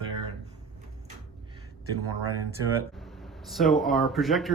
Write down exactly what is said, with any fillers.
there and didn't want to run into it. So our projector